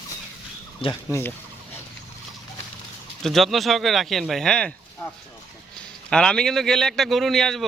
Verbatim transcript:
যা নিয়ে যা, তো যত্ন সহকারে রাখিয়েন ভাই। হ্যাঁ, আর আমি কিন্তু গেলে একটা গরু নিয়ে আসবো।